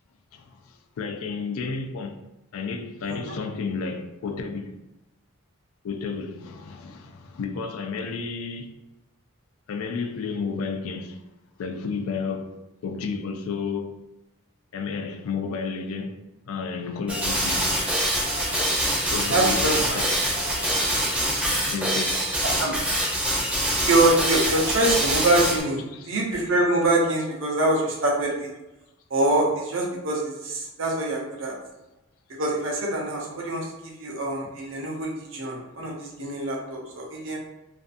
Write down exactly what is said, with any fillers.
Like in gaming phone, I need I need something like portable, portable because I mainly I mainly play mobile games like Free Fire, P U B G, also M L, Mobile Legend, and Call of Duty. Also That's great. FIFA. Yes. Um, your, your your choice for mobile games. Do you prefer mobile games because that was what you started with, or it's just because it's that's what you're good at? Because if I said that now, somebody wants to give you um a Lenovo Legion, one of these gaming laptops, or Alien